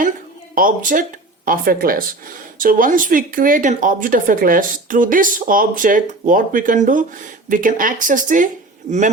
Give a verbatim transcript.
an object of a class. So once we create an object of a class, through this object, what we can do, we can access the memory.